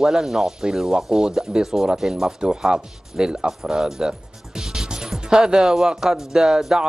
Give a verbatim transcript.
ولن نعطي الوقود بصورة مفتوحة للأفراد. هذا وقد دعا